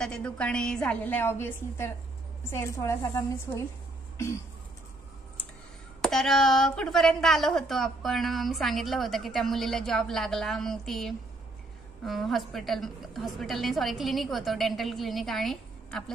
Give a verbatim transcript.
आता ते दुकाने झालेलं आहे ऑब्विसली, तर सेल थोडासा कमीच होईल. तर कुठपर्यंत आलो होतो आपण, मी सांगितलं होतं की त्या मुलीला जॉब लागला, मग ती हॉस्पिटल हॉस्पिटल नाही सॉरी क्लिनिक होतं, डेंटल क्लिनिक, आणि आपलं